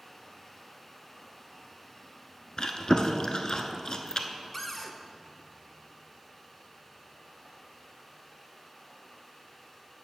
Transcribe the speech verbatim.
(no speech)